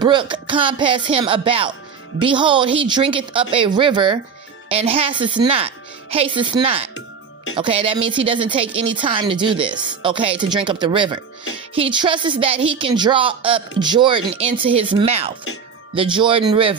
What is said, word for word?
brook compassed him about. Behold, he drinketh up a river, and hasteth not, hasteth not. Okay, that means he doesn't take any time to do this, okay, to drink up the river. He trusts that he can draw up Jordan into his mouth, the Jordan River.